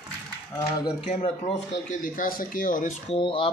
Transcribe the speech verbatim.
अगर camera close करके दिखा सके और इसको आप